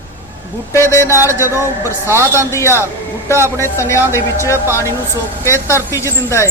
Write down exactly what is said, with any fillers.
ਬੂਟੇ ਦੇ ਨਾਲ ਜਦੋਂ ਬਰਸਾਤ ਆਉਂਦੀ ਆ, ਬੂਟਾ ਆਪਣੇ ਤਨਿਆਂ ਦੇ ਵਿੱਚ ਪਾਣੀ ਨੂੰ ਸੋਖ ਕੇ ਧਰਤੀ 'ਚ ਦਿੰਦਾ ਹੈ।